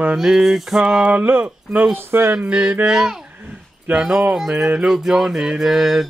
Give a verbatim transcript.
Money car look no send it. You're not me, look your need it.